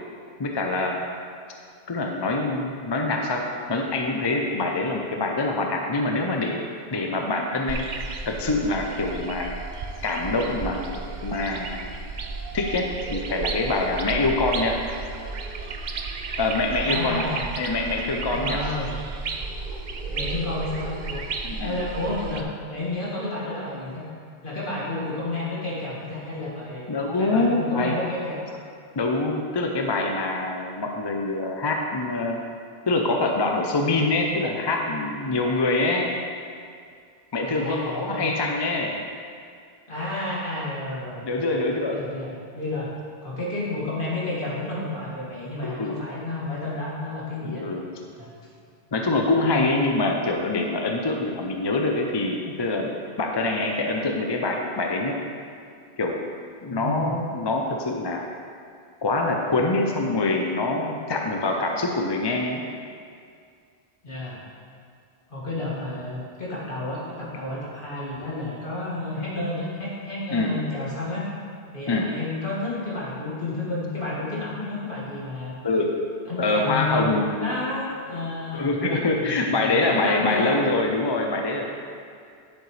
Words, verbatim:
Với cả là tức là nói nói làm sao, nói anh cũng thấy bài đấy là một cái bài rất là hoàn hảo, nhưng mà nếu mà để để mà bản thân em thật sự là kiểu mà cảm động mà mà thích ấy, thì phải là cái bài là Mẹ yêu con nhá. À, mẹ mẹ yêu con, mẹ mẹ mẹ yêu con nhá. Mẹ yêu con sao? À, ủa em nhớ có cái bài đó là là cái bài của người công an với cây cằm hay là bài đâu bài đâu, tức là cái bài mà mọi người hát, tức là có cả đoạn ở showbiz ấy, tức là hát nhiều người ấy, Mẹ thương con hay chăng ấy. À, nhớ chưa nhớ chưa? Như là còn cái cái của công an với cây cằm cũng là một bài về mẹ, nhưng mà không phải nó không phải tên đó, nó là cái gì đó. Nói chung là cũng hay ấy, nhưng mà kiểu để mà ấn tượng để mà mình nhớ được ấy thì tức là bản thân anh anh sẽ ấn tượng với cái bài bài đấy nữa. Kiểu nó nó thật sự là quá là cuốn ấy, xong rồi nó chạm được vào cảm xúc của người nghe. Dạ. Yeah. Còn cái đợt cái tập đầu á, cái tập đầu ở tập hai đó là có hát đơn hát hát ừ. chào xong á, thì ừ. em có thích cái bài của Trương Thế Vinh, cái bài của Chính Ảnh, cái bài gì mà ừ. ờ, Hoa Hồng. À, à... bài đấy là bài bài lâu rồi, đúng rồi, bài đấy là